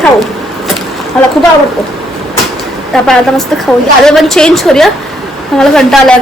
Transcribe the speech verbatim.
खाऊ. मला खूप आवडतो. त्या पाण्यात मस्त खाऊ. आले पण चेंज करूया. मला कंटाळा आला